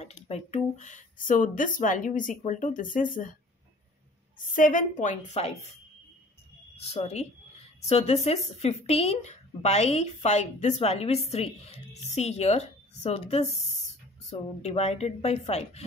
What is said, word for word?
divided by two. So this value is equal to, this is seven point five. Sorry. So this is fifteen by five. This value is three. See here. So this, so divided by five.